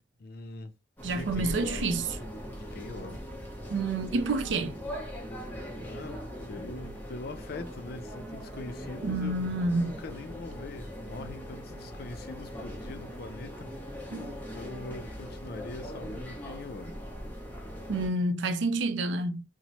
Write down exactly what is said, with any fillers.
Hum, Já começou entendi. difícil. Entendi. Hum, e por quê? Ah, pelo, pelo afeto, né? São desconhecidos, eu Hum, nunca nem vou ver. Morrem tantos desconhecidos por dia no planeta. Eu continuaria salvando quem eu amo. hum, faz sentido, né?